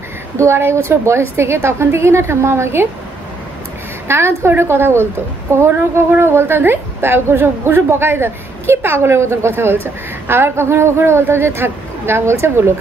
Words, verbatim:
দু আড়াই বছর বয়স থেকে, তখন থেকেই না ঠাম্মা আমাকে নানা ধরনের কথা বলতো। কখনো কখনো বলতাম যে গুসব বকাই দাও, কি পাগলের মতন কথা বলছো। আবার কখনো কখনো বলতাম যে থাক, যা বলছে বলুক,